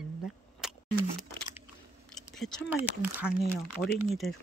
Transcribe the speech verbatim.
음, 케첩 맛이 좀 강해요. 어린이들